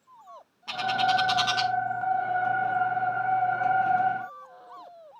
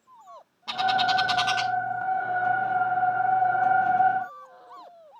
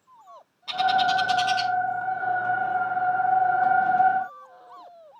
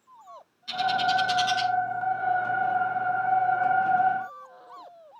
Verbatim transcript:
(no speech)